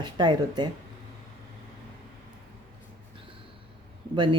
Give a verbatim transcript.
ಕಷ್ಟ ಇರುತ್ತೆ. ಬನ್ನಿ